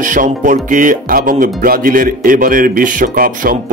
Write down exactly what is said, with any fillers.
সম্পর্কে এবং ব্রাজিলের এবারের বিশ্বকাপ সম্পর্কে